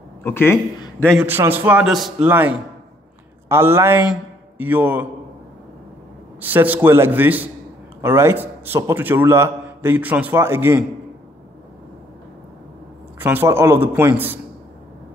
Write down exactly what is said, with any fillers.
Okay, then you transfer this line, align your set square like this. All right, support with your ruler, then you transfer again, transfer all of the points.